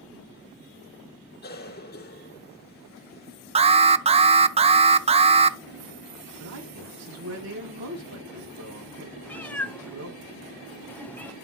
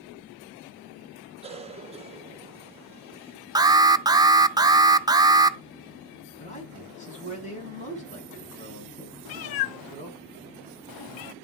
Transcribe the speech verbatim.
This is where the air blows like that.